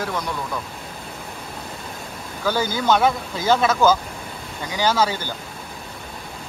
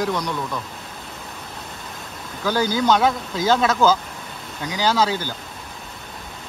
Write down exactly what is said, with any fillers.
വന്നുള്ളൂ കേട്ടോ. ഇക്കൊല്ലം ഇനിയും മഴ പെയ്യാൻ കിടക്കുക, എങ്ങനെയാണെന്ന് അറിയത്തില്ല.